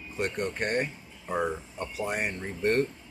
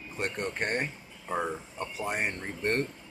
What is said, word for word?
Click OK or apply and reboot.